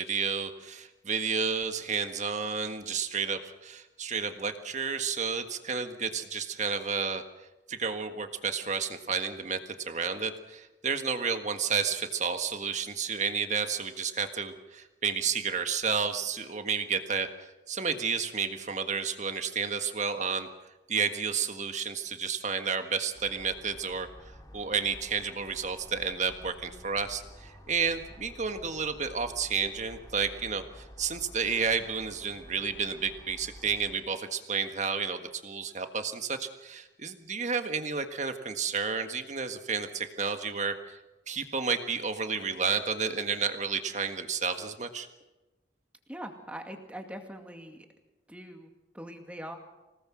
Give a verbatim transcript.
video videos, hands-on, just straight up straight up lectures. So it's kind of good to just kind of uh, figure out what works best for us and finding the methods around it. There's no real one-size-fits-all solution to any of that, so we just have to maybe seek it ourselves, to, or maybe get the, some ideas maybe from others who understand us well on the ideal solutions to just find our best study methods, or or any tangible results that end up working for us. And me going a little bit off tangent, like, you know, since the A I boon has been really been a big basic thing, and we both explained how, you know, the tools help us and such, is, do you have any like kind of concerns, even as a fan of technology, where people might be overly reliant on it and they're not really trying themselves as much? Yeah, I, I I definitely do believe they are.